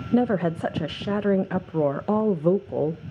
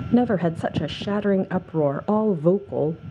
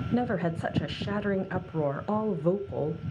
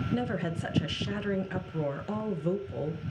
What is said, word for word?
Never had such a shattering uproar, all vocal.